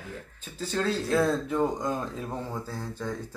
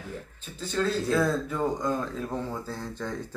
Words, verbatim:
छत्तीसगढ़ी जो एल्बम होते हैं चाहे